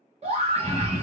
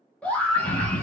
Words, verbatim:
(no speech)